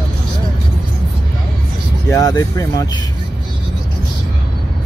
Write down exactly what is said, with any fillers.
Yeah, they pretty much